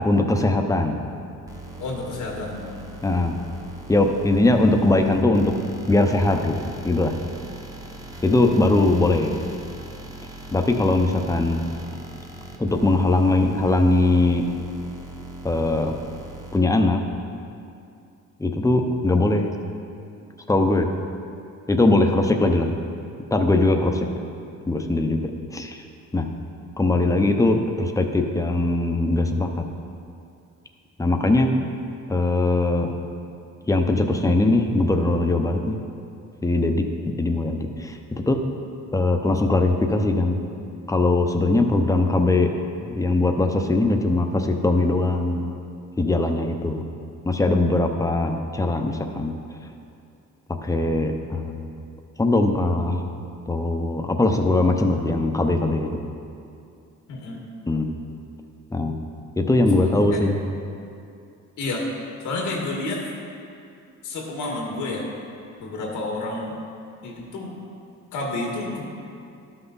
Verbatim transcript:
untuk kesehatan. Oh, untuk kesehatan. Nah, ya intinya untuk kebaikan tuh untuk biar sehat tuh, gitu lah. Itu baru boleh. Tapi kalau misalkan untuk menghalangi halangi uh, punya anak, itu tuh nggak boleh. Setahu gue, itu boleh cross check lagi lah. Ntar gue juga cross check, gue sendiri juga. Nah, kembali lagi itu perspektif yang nggak sepakat. Nah makanya eh, yang pencetusnya ini nih Gubernur Jawa Barat, si Dedi Dedi Mulyadi, itu tuh eh, langsung klarifikasi kan, kalau sebenarnya program K B yang buat bansos ini nggak cuma kasih Tommy doang di jalannya itu, masih ada beberapa cara, misalkan pakai kondom kah atau apalah segala macam lah yang K B K B itu. Hmm. Nah itu yang gue tahu sih. Iya, soalnya kayak gue lihat sepemahaman gue ya, beberapa orang itu K B itu